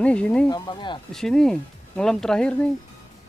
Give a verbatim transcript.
Nih sini, tambangnya. Di sini, ngelam terakhir nih.